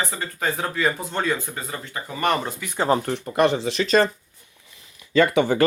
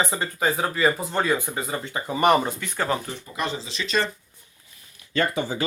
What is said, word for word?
Ja sobie tutaj zrobiłem, pozwoliłem sobie zrobić taką małą rozpiskę, wam tu już pokażę w zeszycie, jak to wygląda.